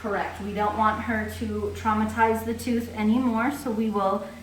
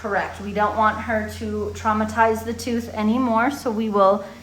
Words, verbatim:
Correct. We don't want her to traumatize the tooth anymore, so we will